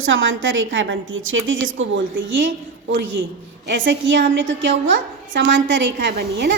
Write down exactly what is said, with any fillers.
समांतर रेखाएं बनती है, क्षैतिज जिसको बोलते हैं, ये और ये ऐसा किया हमने तो क्या हुआ, समांतर रेखाएं बनी है ना।